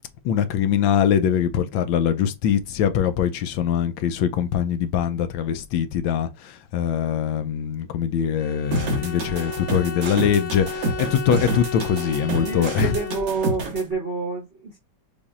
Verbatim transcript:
una criminale, deve riportarla alla giustizia, però poi ci sono anche i suoi compagni di banda travestiti da, ehm, come dire, invece tutori della legge. È tutto, è tutto così, è molto... Credevo, credevo